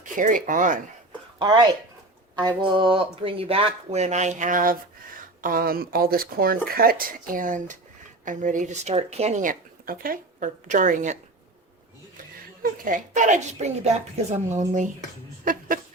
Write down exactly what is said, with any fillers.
carry on. All right, I will bring you back when I have um, all this corn cut and I'm ready to start canning it, okay? Or jarring it. Okay, thought I'd just bring you back because I'm lonely.